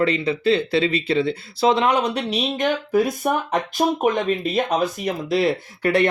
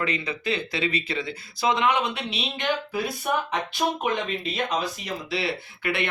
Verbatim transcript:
அப்படின்றது தெரிவிக்கிறது. ஸோ அதனால வந்து நீங்க பெருசா அச்சம் கொள்ள வேண்டிய அவசியம் வந்து கிடையாது.